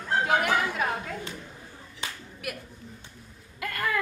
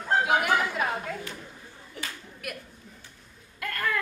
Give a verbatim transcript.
Yo voy a la entrada, ¿ok? Bien.